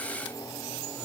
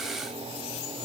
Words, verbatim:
(no speech)